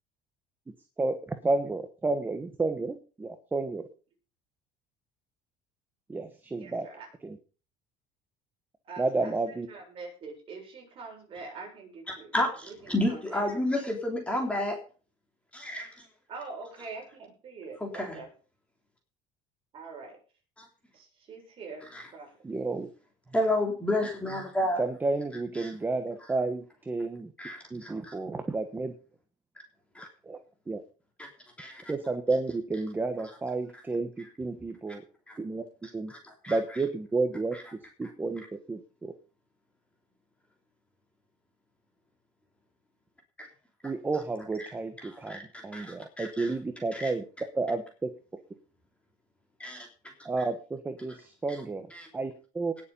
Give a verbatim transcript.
It's Sandra. Sandra. Is it Sandra? Yeah, Sandra. Yes, she's Yes, back. I, Okay. I Madam, I I'll sent be. her a message. If she comes back, I can get you. I, We can you, talk. are you looking for me? I'm back. Oh, okay. I can't see it. Okay. Okay. All right. She's here, Prophet. You know, Hello, blessed man of God. sometimes we can gather five, ten, fifteen people, but maybe, yeah. So sometimes we can gather five, ten, fifteen people in one room, but yet God wants to speak only for two people. We all have got time to come, and uh, I believe it's our time. Uh, I'm thankful. Uh, Prophetess Sandra, I saw